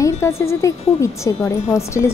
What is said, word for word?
মাহির কাছে যেতে খুব ইচ্ছে করে। হস্টেলে